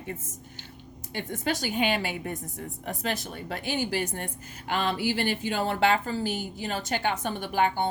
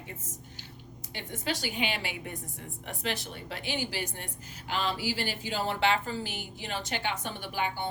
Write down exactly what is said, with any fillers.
It's It's especially handmade businesses, especially, but any business, um, even if you don't want to buy from me, you know, check out some of the black owned